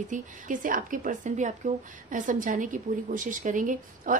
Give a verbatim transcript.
थी। किसे आपके पर्सन भी आपको समझाने की पूरी कोशिश करेंगे और